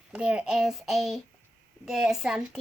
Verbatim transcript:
there is a there is something